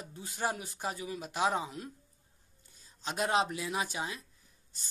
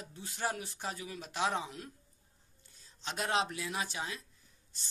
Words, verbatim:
दूसरा नुस्खा जो मैं बता रहा हूँ, अगर आप लेना चाहें